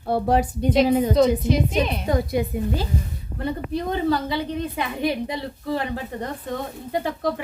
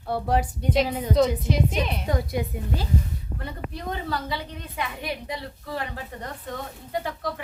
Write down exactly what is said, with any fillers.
Birds design అనేది వచ్చేసింది, చెక్స్తో వచ్చేసింది. మనకు ప్యూర్ మంగళగిరి శారీ ఎంత లుక్ కనబడుతుందో. సో ఇంత తక్కువ